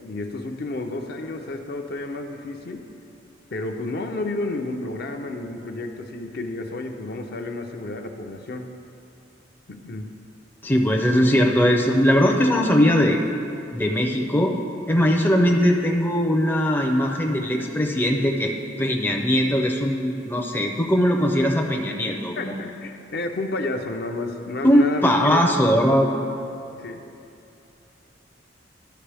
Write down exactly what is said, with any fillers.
Y estos últimos dos años ha estado todavía más difícil, pero pues no, no ha habido ningún programa, ningún proyecto así que digas, oye, pues vamos a darle más seguridad a la población. Sí, pues eso es cierto. Es, la verdad es que eso no sabía de, de México. Es más, yo solamente tengo una imagen del expresidente que es Peña Nieto, que es un, no sé, ¿tú cómo lo consideras a Peña Nieto? Eh, fue un payaso, nada más. Nada, un nada pavazo, ¿verdad?